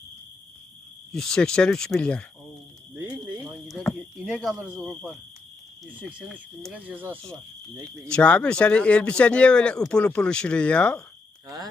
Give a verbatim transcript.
yüz seksen üç milyar. Oo, değil değil. Lan gider inek alırız Avrupa. yüz seksen üç bin lira cezası var. Çağbir senin elbise niye öyle ıpıl ıpıl ışırıyor ya? Ha?